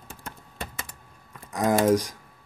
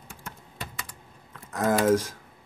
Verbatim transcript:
as